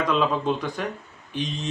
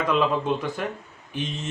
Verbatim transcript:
আল্লাহ পাক বলতেছে